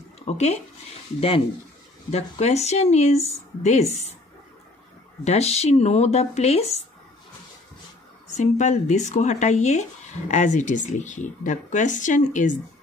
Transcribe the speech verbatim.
Okay, then the question is this: does she know the place? Simple, this को हटाइए, as it is लिखिए. The question is